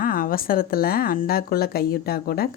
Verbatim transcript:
அவசரத்தில் அண்டாக்குள்ளே கையிட்டால் கூட